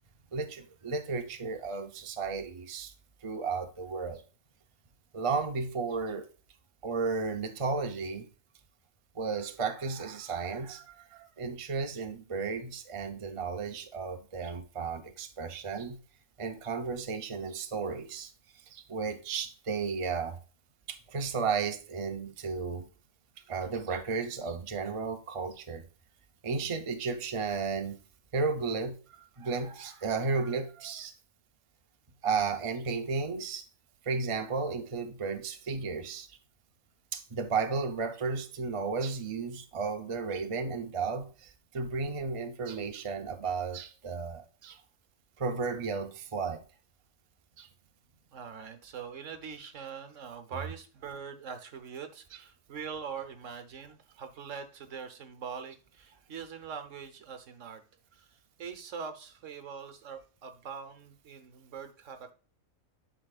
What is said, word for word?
liter- literature of societies throughout the world. Long before ornithology was practiced as a science, interest in birds and the knowledge of them found expression in conversation and stories, which they uh, crystallized into uh, the records of general culture. Ancient Egyptian hieroglyph, glyphs, uh, hieroglyphs uh, and paintings, for example, include birds' figures. The Bible refers to Noah's use of the raven and dove to bring him information about the proverbial flood. All right. So, in addition, uh, various bird attributes, real or imagined, have led to their symbolic use in language as in art. Aesop's fables are abound in bird characters